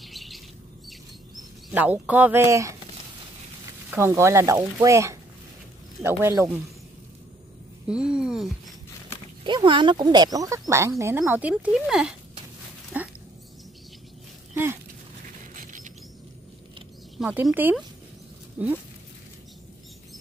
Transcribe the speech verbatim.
Đậu co ve, còn gọi là đậu que, đậu que lùn. uhm. Cái hoa nó cũng đẹp lắm các bạn. Nè, nó màu tím tím nè. Đó. Ha. Màu tím tím. uhm.